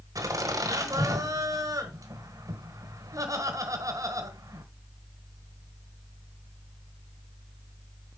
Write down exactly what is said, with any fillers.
(no speech)